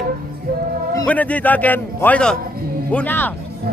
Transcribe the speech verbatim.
Vinh Anh Di ta kèn hỏi thôi. Vinh.